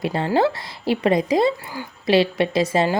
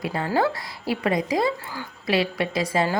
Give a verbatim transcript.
చెప్పినాను. ఇప్పుడైతే ప్లేట్ పెట్టేశాను.